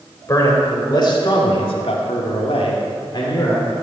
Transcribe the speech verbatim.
burn it less strongly as it got further away. And in Europe,